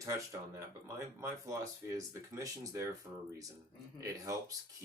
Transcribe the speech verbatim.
touched on that, but my, my philosophy is the commission's there for a reason. Mm-hmm. It helps keep